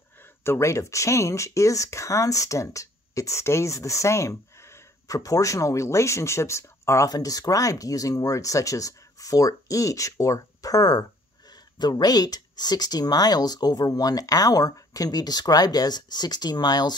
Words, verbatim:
The rate of change is constant. It stays the same. Proportional relationships are often described using words such as for each or per. The rate, sixty miles over one hour, can be described as sixty miles